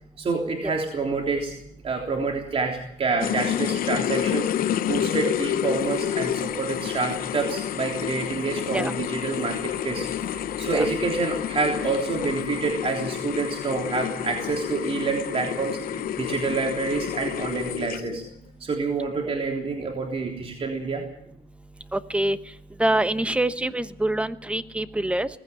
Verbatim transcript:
So it has Yes. promoted uh, promoted cash, ca- cashless transactions, boosted e-commerce, and supported startups by creating a Yeah. strong digital marketplace. So Yeah. education has also benefited as the students now have access to e-learning platforms, digital libraries, and online classes. So do you want to tell anything about the digital India? Okay. The initiative is built on three key pillars.